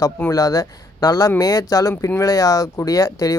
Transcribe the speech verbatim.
தப்பும் இல்லாத நல்லா மேய்ச்சாலும் பின்விளையாகக்கூடிய தெளிவு